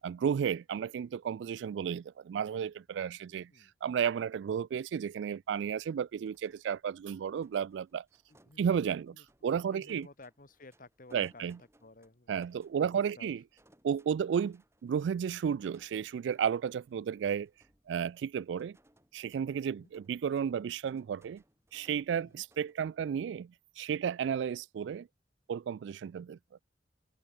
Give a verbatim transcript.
আ গ্রহের আমরা কিন্তু কম্পোজিশন বলে দিতে পারি। মাঝে, মাঝে পেপারে আসে যে হুম। আমরা এমন একটা গ্রহ পেয়েছি যেখানে পানি আছে বা পৃথিবীর চাইতে চার পাঁচ গুণ বড় ব্লা, ব্লা, ব্লা। হুম, কিভাবে জানল? মানে ওরা করে কি পৃথিবীর মতো অ্যাটমসফিয়ার থাকতে পারে, রাইট, কার্বন রাইট। থাকতে পারে। হ্যাঁ, তো ওরা করে আচ্ছা। কি? ও ওদে ওই গ্রহের যে সূর্য, সেই সূর্যের আলোটা যখন ওদের গায়ে আ ঠিকরে পড়ে, সেখান থেকে যে এ বিকরণ বা বিস্ময়ন ঘটে, সেইটার হুম, হুম। স্পেকট্রামটা নিয়ে সেটা এনালাইজ করে ওর কম্পোজিশনটা বের করে।